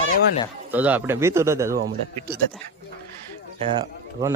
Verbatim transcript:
રહેવા ને તો આપણે બીતું દાદા જોવા મળે બીતું દાદા